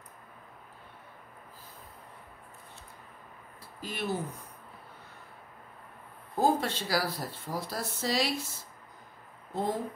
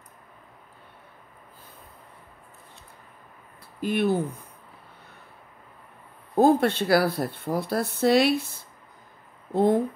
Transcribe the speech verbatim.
e um. Um para chegar no sete. Falta seis. Um.